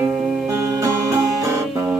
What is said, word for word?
(no speech)